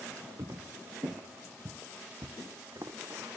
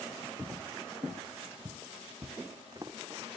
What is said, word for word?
(no speech)